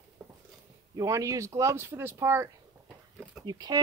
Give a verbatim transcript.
You want to use gloves for this part? You can.